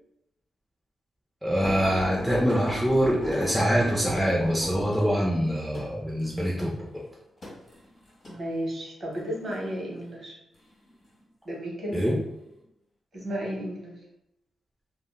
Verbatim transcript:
آه، تامر عاشور آه، ساعات وساعات، بس هو طبعا آه، بالنسبة لي توب برضه. ماشي، طب بتسمع ايه انجلش؟ ذا ويكند؟ ايه؟ تسمع ايه انجلش؟